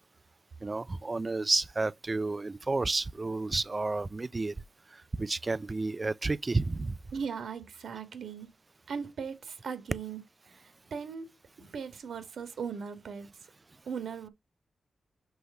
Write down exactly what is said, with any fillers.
You know, owners have to enforce rules or mediate, which can be uh, tricky. Yeah, exactly. And pets again. Tent pets versus owner pets. Owner